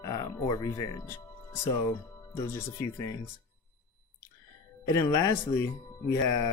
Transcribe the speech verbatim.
um, or revenge. So those are just a few things. And then lastly, we have